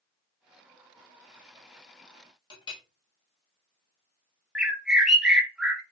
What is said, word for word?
(no speech)